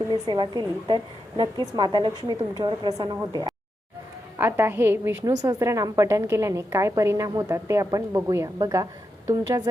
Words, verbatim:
तुम्ही सेवा केली तर नक्कीच माता लक्ष्मी तुमच्यावर प्रसन्न होते। आता हे विष्णू सहस्त्रनाम पठण केल्याने काय परिणाम होतात ते आपण बघूया। बघा, तुमच्या